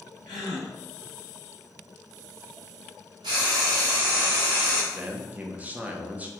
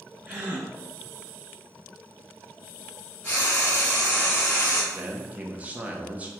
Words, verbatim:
Then came a silence